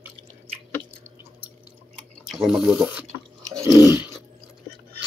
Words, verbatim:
Ako magluto.